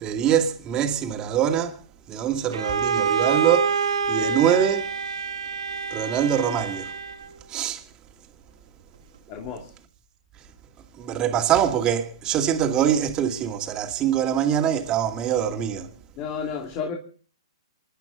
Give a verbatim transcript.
De diez, Messi, Maradona. De once, Ronaldinho, Rivaldo. Y de nueve, Ronaldo, Romario. Hermoso. Repasamos porque yo siento que hoy esto lo hicimos a las cinco de la mañana y estábamos medio dormidos. No, no, yo